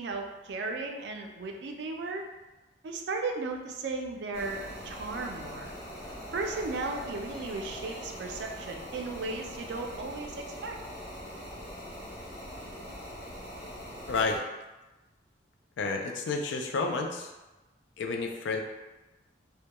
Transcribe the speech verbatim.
how caring and witty they were, I started noticing their charm more. Personality really reshapes perception in ways you don't always expect. Right. And it's not just romance. Even if friend,